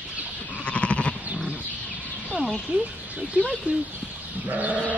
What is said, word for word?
Come on, monkey. Wakey, wakey.